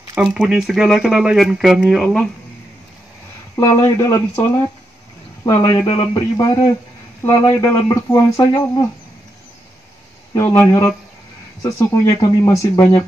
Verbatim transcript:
Ampuni segala kelalaian kami ya Allah. Lalai dalam sholat, lalai dalam beribadah, lalai dalam berpuasa ya Allah. Ya Allah ya Rabb, sesungguhnya kami masih banyak